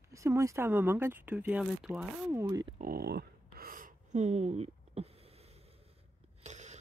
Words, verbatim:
C'est moi, c'est un moment quand tu te viens avec toi. Oui. Oh. Oui.